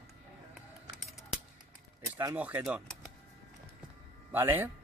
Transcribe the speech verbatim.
Está el mosquetón, ¿vale?